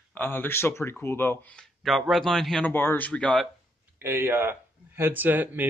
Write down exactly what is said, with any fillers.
Uh, they're still pretty cool though. Got Redline handlebars. We got a uh, headset made